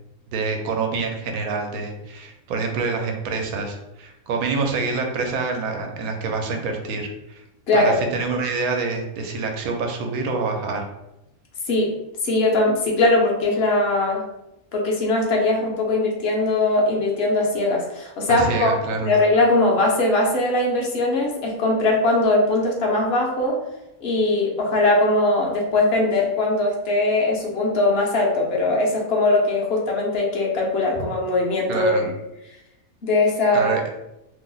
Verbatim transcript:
de economía en general, de, por ejemplo, de las empresas. Como mínimo seguir la empresa en la, en la que vas a invertir, para así Claro. tener una idea de, de si la acción va a subir o va a bajar. Sí, sí, yo tam- sí, claro, porque es la, porque si no estarías un poco invirtiendo, invirtiendo a ciegas. O A sea, ciegas, como la claro. regla como base, base de las inversiones es comprar cuando el punto está más bajo y ojalá como después vender cuando esté en su punto más alto, pero eso es como lo que justamente hay que calcular como el movimiento Claro, de, de esa, claro.